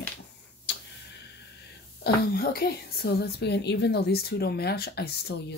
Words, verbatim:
Um, okay, so let's begin. Even though these two don't match, I still use